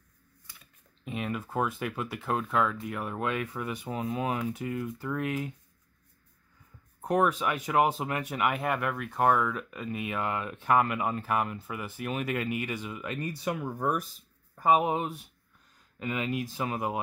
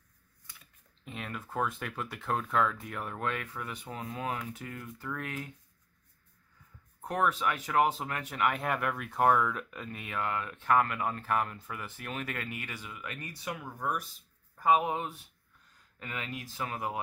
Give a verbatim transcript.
And of course they put the code card the other way for this one. One, two, three. Of course, I should also mention I have every card in the uh, common, uncommon for this. The only thing I need is a, I need some reverse hollows, and then I need some of the like